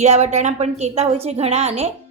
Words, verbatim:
લીલા વટાણા પણ કહેતા હોય છે ઘણા, અને